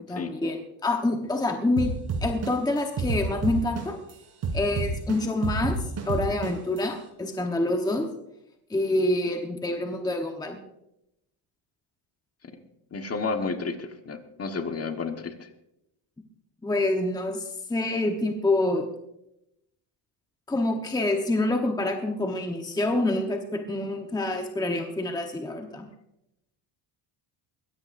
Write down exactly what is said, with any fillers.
Sí. También. Ah, mm, o sea, mi el top de las que más me encanta es Un Show Más, Hora de Aventura, Escandalosos y El Increíble Mundo de Gumball. Sí. Mi show más es muy triste al final. No sé por qué me pone triste. Pues no sé, tipo, como que si uno lo compara con cómo inició, uno nunca, esper- uno nunca esperaría un final así, la verdad.